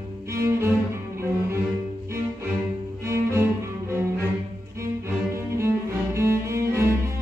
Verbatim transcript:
(no speech)